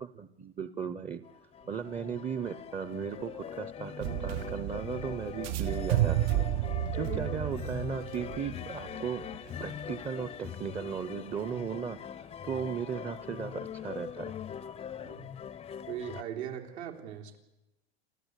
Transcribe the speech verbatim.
बिल्कुल भाई, मतलब मैंने भी मे मेरे को खुद का स्टार्टअप स्टार्ट करना था तो मैं भी इसलिए ही आया। क्यों क्या क्या होता है ना कि भी आपको प्रैक्टिकल और टेक्निकल नॉलेज दोनों हो ना तो मेरे हिसाब से ज़्यादा अच्छा रहता है। कोई आइडिया रखा है आपने?